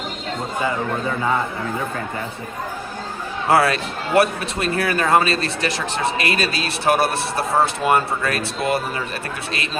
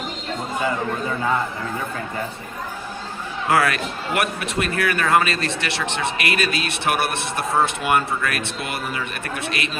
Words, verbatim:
what's that, or where they're not. I mean, they're fantastic. All right, what between here and there, how many of these districts? There's eight of these total. This is the first one for grade mm-hmm. school, and then there's I think there's eight more.